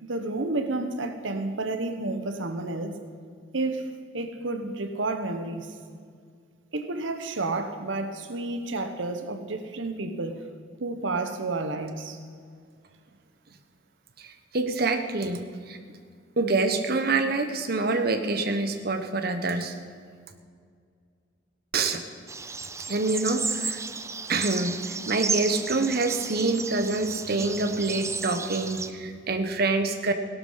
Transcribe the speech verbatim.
The room becomes a temporary home for someone else if it could record memories. It would have short but sweet chapters of different people who pass through our lives. Exactly. Guest room are like small vacation spot for others. And you know, my guest room has seen cousins staying up late talking and friends